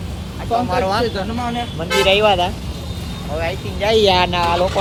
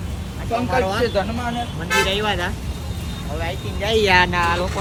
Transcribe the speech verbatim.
મંદિર આવ્યા હતા. હવે આઈ થિંક જઈએ અને આ લોકો